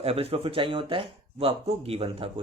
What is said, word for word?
Average profit चाहिए होता है वो आपको गिवन था।